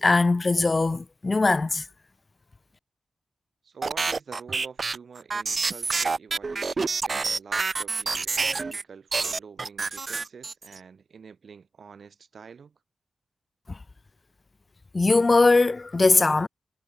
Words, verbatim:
and preserve nuance. So, what is the role of humor in cultural evolution and laughter being critical for lowering differences and enabling honest dialogue? Humor disarms,